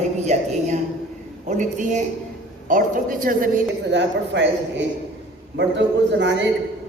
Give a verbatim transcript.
भी जाती हैं यहाँ और लिखती हैं, औरतों की सरजमीन इक़्तिदार पर फायज हैं, मर्दों को ज़नाने